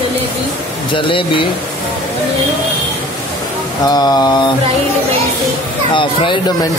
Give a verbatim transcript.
jalebi jalebi fried ಮೆಣಸು